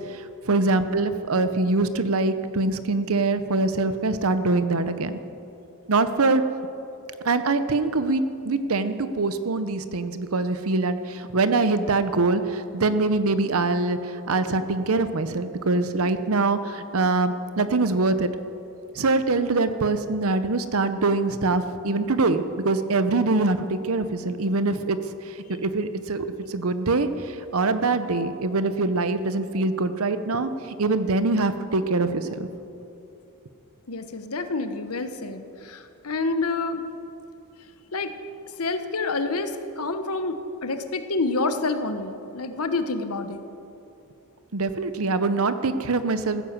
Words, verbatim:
For example, if, uh, if you used to like doing skincare for your self care, start doing that again. Not for, and I think we we tend to postpone these things because we feel that when I hit that goal, then maybe maybe i'll i'll start taking care of myself, because right now um, nothing is worth it. So I'll tell to that person that, you know, start doing stuff even today, because every day you have to take care of yourself, even if it's if if it- it's a if it's a good day or a bad day, even if your life doesn't feel good right now, even then you have to take care of yourself. Yes, yes, definitely. Well said. And uh, like self care always come from respecting yourself only. Like, what do you think about it? Definitely, I would not take care of myself